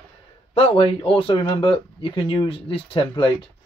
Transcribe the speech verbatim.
That way, also remember, you can use this template